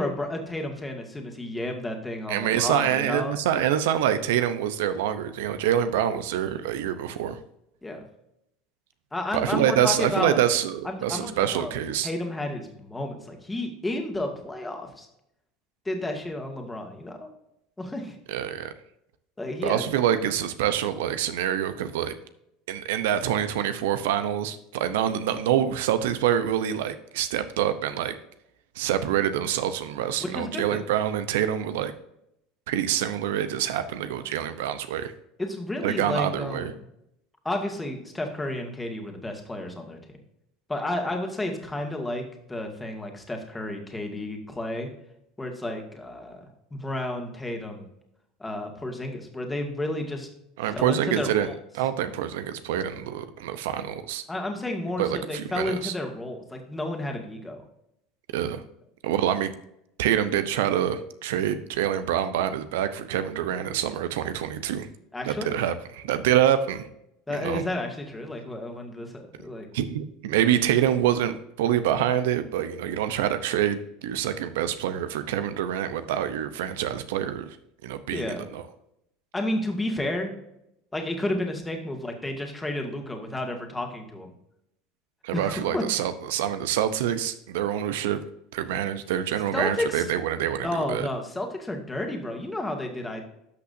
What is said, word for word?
a Tatum fan as soon as he yammed that thing. On I mean, it's not, and you know? it's not, and it's not like Tatum was there longer. You know, Jaylen Brown was there a year before. Yeah, I, I feel I'm like that's. I feel about, like that's I'm, that's I'm a special case. Tatum had his moments. Like he in the playoffs did that shit on LeBron. You know. Like, yeah, yeah. Like, yeah. I also feel like it's a special like scenario because like in, in that twenty twenty-four finals, like no, no no Celtics player really like stepped up and like separated themselves from the rest. Which you know, Jaylen Brown and Tatum were like pretty similar. It just happened to go Jaylen Brown's way. It's really they got like, their um, way. Obviously, Steph Curry and K D were the best players on their team, but I, I would say it's kind of like the thing like Steph Curry, K D, Clay, where it's like uh, Brown, Tatum, uh, Porzingis, where they really just. I mean, Porzingis didn't. Roles. I don't think Porzingis played in the in the finals. I, I'm saying more so like they fell minutes. into their roles. Like no one had an ego. Yeah. Well, I mean, Tatum did try to trade Jaylen Brown behind his back for Kevin Durant in summer of twenty twenty-two. Actually? That did happen. That did happen. That, you know? Is that actually true? Like, when did this like? Maybe Tatum wasn't fully behind it, but you know, you don't try to trade your second best player for Kevin Durant without your franchise player, you know, being yeah. in the know. I mean, to be fair, like it could have been a snake move. Like they just traded Luka without ever talking to him. Yeah, but I feel like the Celtics, I mean, the Celtics, their ownership, their manage, their general Celtics? manager, they they wouldn't they wouldn't oh, do that. No, Celtics are dirty, bro. You know how they did I